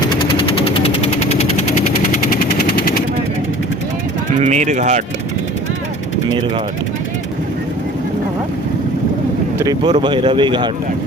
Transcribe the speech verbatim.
Mirghat Mirghat Tripura Bhairavi Ghat.